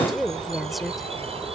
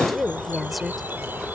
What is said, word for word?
do," he answered.